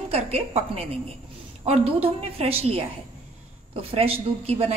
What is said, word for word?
करके पकने देंगे। और दूध हमने फ्रेश लिया है, तो फ्रेश दूध की बनाई